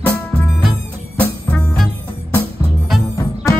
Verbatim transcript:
(no speech)